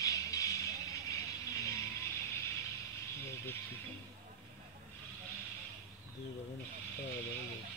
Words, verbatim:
দেখছি দুই ভাবে না